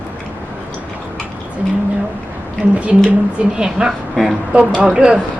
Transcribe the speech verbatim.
เส้นยาวๆมันกินเป็นน้ำจิ้มแห้งเนาะต้มเอาเด้อ